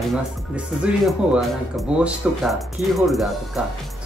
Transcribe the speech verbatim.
あります。で、すずりの方はなんか帽子とかキーホルダーとか